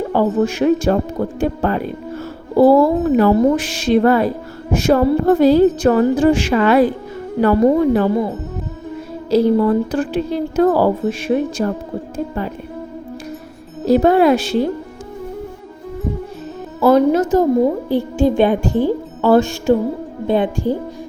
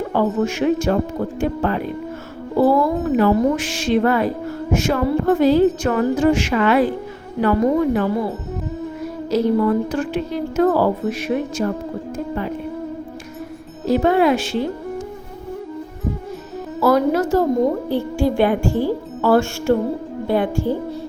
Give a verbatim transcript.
অবশ্যই জপ করতে পারেন। ওম নমো শিবায় সম্ভবে চন্দ্রসায় নমো নমো এই মন্ত্রটি কিন্তু অবশ্যই জপ করতে পারেন। এবার আসি অন্যতম একটি ব্যাধি, অষ্টম ব্যাধি